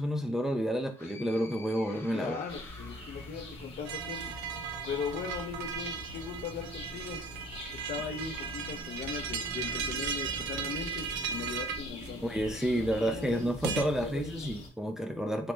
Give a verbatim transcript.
no se logra olvidar de la película, creo que voy a volverme a ver. Claro, pues, imagínate con tanto tiempo. Pero bueno, amigo, qué gusto hablar contigo. Estaba ahí un poquito con ganas de, de entretenerme externamente y me ayudaste un montón. Oye, sí, la verdad es que nos faltaban las risas y como que recordar